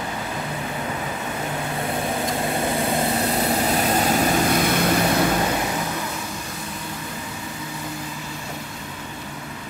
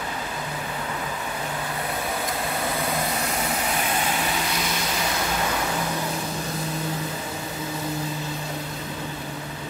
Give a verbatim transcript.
(no speech)